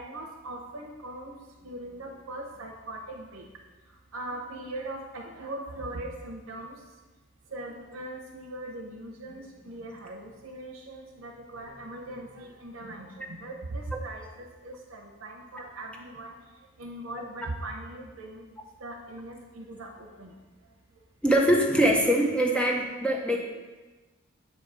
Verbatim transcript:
Diagnosis often comes during the first psychotic break, a period of acute florid symptoms, severe delusions, clear hallucinations that require emergency intervention. That this crisis is terrifying for everyone involved, but finally brings the illness into the open. The fifth lesson is that the